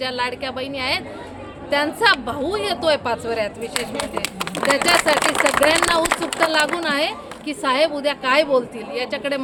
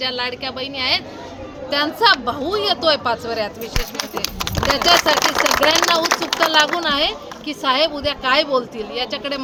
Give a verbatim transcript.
त्या लाडक्या बहिणी आहेत त्यांचा भाऊ येतोय पाचोऱ्यात, विशेष म्हणजे त्याच्यासाठी सगळ्यांना उत्सुकता लागून आहे की साहेब उद्या काय बोलतील याच्याकडे